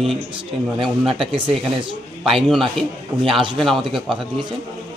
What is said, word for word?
মানে অন্য একটা কেসে এখানে পাইনিও নাকি উনি আসবেন, আমাদেরকে কথা দিয়েছেন।